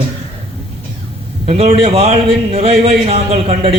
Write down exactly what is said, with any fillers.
எங்களுடைய வாழ்வின் நிறைவை நாங்கள் கண்டறி